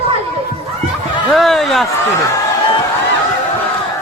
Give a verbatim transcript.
এই আসতে